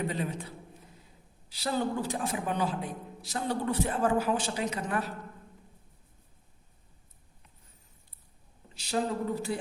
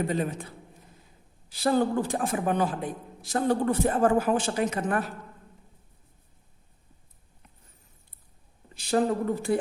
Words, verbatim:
بلمتها شن lagu dhuftay afar baa noo hadhay shan lagu dhuftay afar waxaan u shaqeyn karnaa shan lagu dhuftay